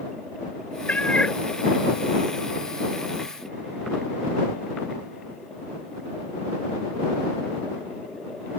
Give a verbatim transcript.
(no speech)